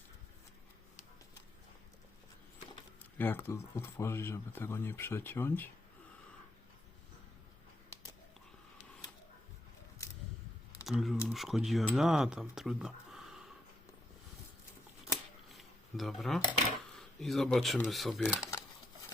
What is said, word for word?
Jak to otworzyć, żeby tego nie przeciąć? Już uszkodziłem, no tam trudno. Dobra. I zobaczymy sobie